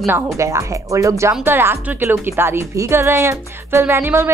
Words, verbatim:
ना हो गया है और लोग जमकर एक्टर के लोग की तारीफ भी कर रहे हैं। फिल्म एनिमल में